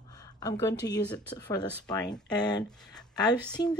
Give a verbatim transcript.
I'm going to use it for the spine. And I've seen